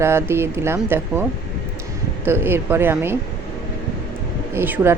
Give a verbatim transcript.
দিয়ে দিলাম। দেখো, তো এরপরে আমি এই সুরা